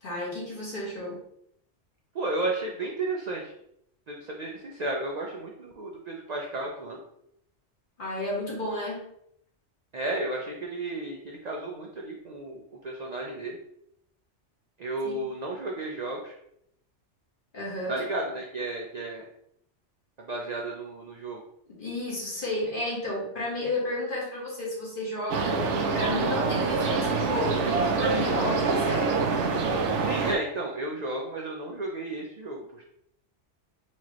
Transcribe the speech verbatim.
Tá, e o que que você achou? Pô, eu achei bem interessante. Pra ser bem sincero, eu gosto muito do, do Pedro Pascal atuando. Ah, ele é muito bom, né? É, eu achei que ele, que ele casou muito ali com o, com o personagem dele. Eu Sim. não joguei jogos, tá Aham. ligado, né? Que é, que é, é baseada no, no jogo. Isso, sei. É, então, pra mim, eu ia perguntar isso pra você, se você joga. Pra mim, não tem referência do jogo. E pra mim, qual que você joga? É, então, eu jogo, mas eu não joguei esse jogo, poxa.